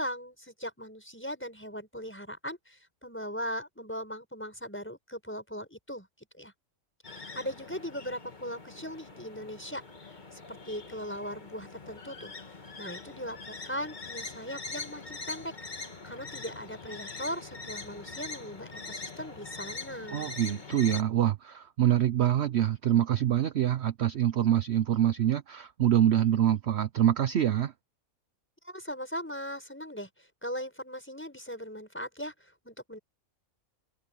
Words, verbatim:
sejak manusia dan hewan peliharaan membawa membawa pemangsa baru ke pulau-pulau itu gitu ya. Ada juga di beberapa pulau kecil nih di Indonesia, seperti kelelawar buah tertentu tuh. Nah, itu dilaporkan punya sayap yang makin pendek karena tidak ada predator setelah manusia mengubah ekosistem di sana. Oh gitu ya. Wah, menarik banget ya. Terima kasih banyak ya atas informasi-informasinya. Mudah-mudahan bermanfaat. Terima kasih ya. Ya, sama-sama. Senang deh kalau informasinya bisa bermanfaat ya untuk